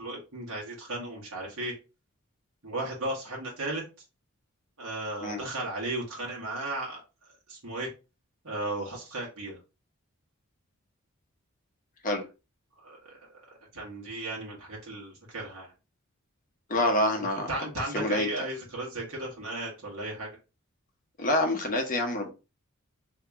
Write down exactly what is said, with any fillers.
انت عايزين يتخانقوا ومش عارف ايه. واحد بقى صاحبنا تالت آه مم. دخل عليه واتخانق معاه، اسمه ايه، آه وحصلت خناقه كبيره. حلو. آه كان دي يعني من الحاجات اللي فاكرها يعني. لا لا انت انا انت كنت في يوم عندك العيد. اي اي ذكريات زي كده، خناقات ولا اي حاجه؟ لا يا عم، خناقاتي يا عم